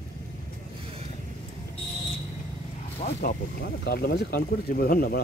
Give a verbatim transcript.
पाल का पत्ता ना काट लगा से कान को चिबहन ना बड़ा